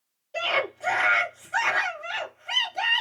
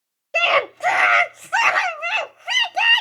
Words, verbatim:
(no speech)